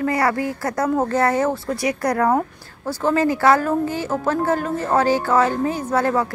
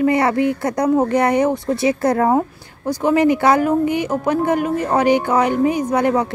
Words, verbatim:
में अभी ख़त्म हो गया है, उसको चेक कर रहा हूँ। उसको मैं निकाल लूँगी, ओपन कर लूँगी और एक ऑयल में इस वाले बॉक्स